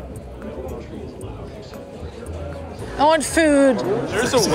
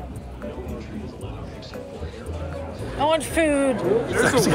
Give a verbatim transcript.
I want food.